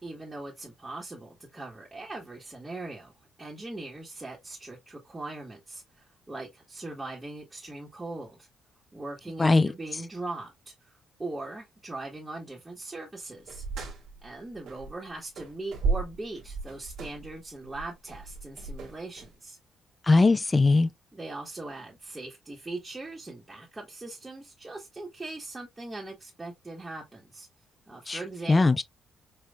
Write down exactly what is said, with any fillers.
Even though it's impossible to cover every scenario, engineers set strict requirements, like surviving extreme cold, working after being Right. dropped, or driving on different surfaces. And the rover has to meet or beat those standards in lab tests and simulations. I see. They also add safety features and backup systems just in case something unexpected happens. Uh, for Sh- Yeah. example,